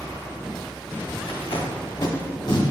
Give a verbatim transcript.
(no speech)